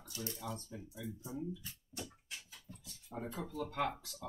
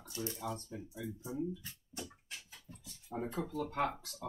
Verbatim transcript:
with it has been opened, and a couple of packs